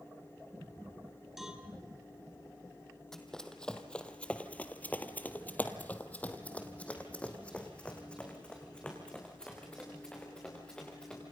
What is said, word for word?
(no speech)